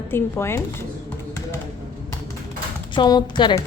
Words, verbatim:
তিন পয়েন্ট, চমৎকার